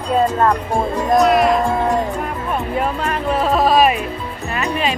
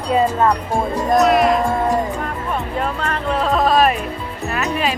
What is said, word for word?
เกียร์หลับปุ๋ยเลยภาพของเยอะมากเลยนะเหนื่อย